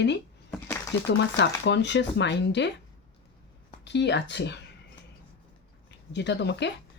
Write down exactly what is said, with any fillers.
জানি যে তোমার সাবকনশিয়াস মাইন্ডে কি আছে যেটা তোমাকে